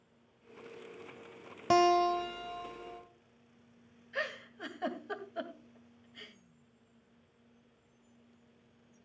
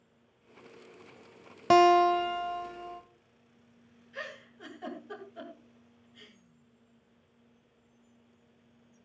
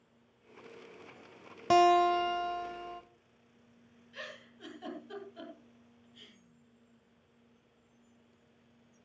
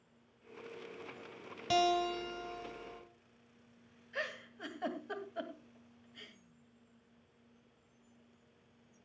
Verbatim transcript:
(no speech)